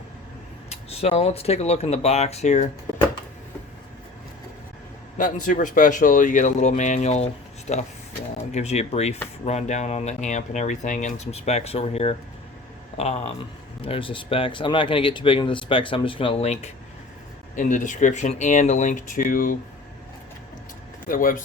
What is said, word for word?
So let's take a look in the box here. Nothing super special. You get a little manual stuff. Uh, gives you a brief rundown on the amp and everything, and some specs over here. Um, there's the specs. I'm not going to get too big into the specs. I'm just going to link in the description and a link to the website.